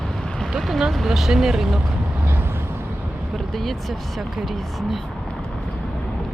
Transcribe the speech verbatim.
Тут у нас блошиний ринок. Продається всяке різне.